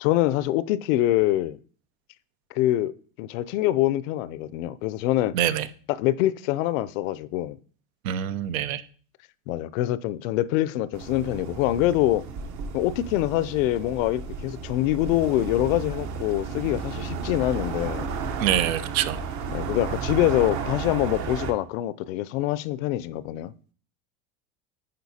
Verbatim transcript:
저는 사실 오티티를 그 좀 잘 챙겨보는 편은 아니거든요. 그래서 저는 네네. 딱 넷플릭스 하나만 써가지고 음, 네네. 맞아요. 그래서 좀 전 넷플릭스만 좀 쓰는 편이고 그안 그래도 오티티는 사실 뭔가 이렇게 계속 정기 구독을 여러 가지 해놓고 쓰기가 사실 쉽지는 않은데 네, 그쵸. 어, 그게 약간 집에서 다시 한번 뭐 보시거나 그런 것도 되게 선호하시는 편이신가 보네요.